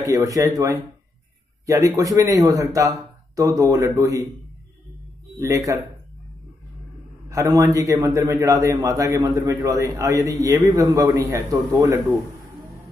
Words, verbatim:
कि अवश्य चुआएं। यदि कुछ भी नहीं हो सकता तो दो लड्डू ही लेकर हनुमान जी के मंदिर में चढ़ा दें, माता के मंदिर में चढ़ा दें। और यदि ये भी संभव नहीं है तो दो लड्डू